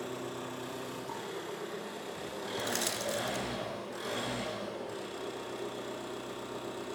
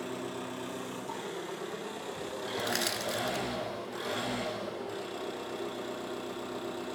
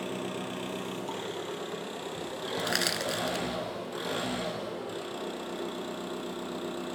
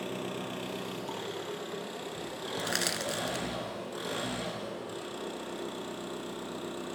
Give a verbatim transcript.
(no speech)